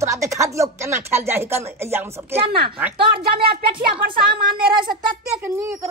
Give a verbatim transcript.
तोरा देखा दियो केना खायल जाय है कन याम सब के केना तोर जमे पेठिया पर सामान ने रहे से तत्ते नीक